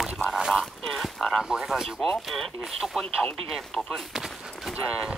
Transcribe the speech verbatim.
보지 말아라 예. 라고 해가지고 예. 이게 수도권 정비계획법은 이제